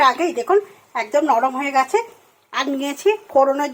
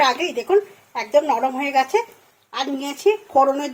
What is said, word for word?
আগেই দেখুন একদম নরম হয়ে গেছে। আর নিয়েছি ফোড়নের